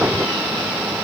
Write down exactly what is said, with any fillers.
(no speech)